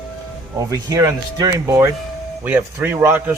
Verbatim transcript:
Over here on the steering board, we have three rockers